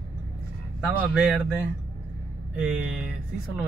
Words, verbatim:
Estaba verde. Eh, sí, solo